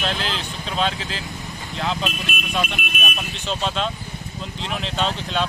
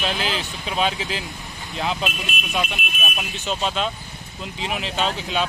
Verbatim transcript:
पहले शुक्रवार के दिन यहाँ पर पुलिस प्रशासन को ज्ञापन भी सौंपा था। उन तीनों नेताओं के खिलाफ